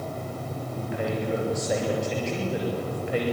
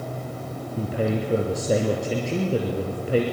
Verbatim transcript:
He paid her the same attention that he would have paid